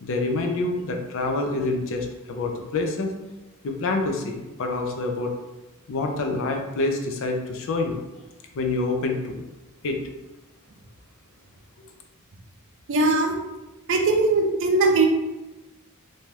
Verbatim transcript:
They remind you that travel isn't just about the places you plan to see, but also about what the life place decides to show you when you open to it. Yeah, I think in, in the end,